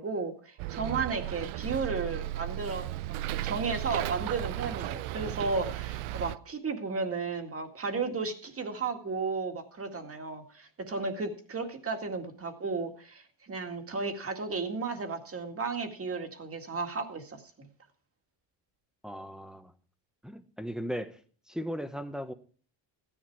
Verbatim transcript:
고 저만의 이렇게 비율을 만들어 정해서 만드는 편이에요. 그래서 막 티비 보면은 막 발효도 시키기도 하고 막 그러잖아요. 근데 저는 그 그렇게까지는 못하고 그냥 저희 가족의 입맛에 맞춘 빵의 비율을 정해서 하고 있었습니다. 아, 아니, 근데 시골에 산다고